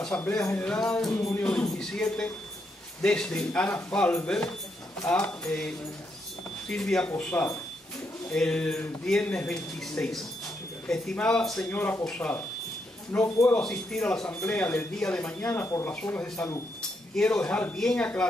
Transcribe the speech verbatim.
Asamblea General, junio veintisiete, desde Ana Falber a eh, Silvia Posada, el viernes veintiséis. Estimada señora Posada, no puedo asistir a la asamblea del día de mañana por razones de salud. Quiero dejar bien aclarado